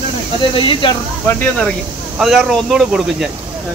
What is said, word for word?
അതെ ഈ ചേട്ടൻ വണ്ടിയിൽ നിന്ന് ഇറങ്ങി അത് കാരണം ഒന്നുകൂടെ കൊടുക്കും ഞാൻ.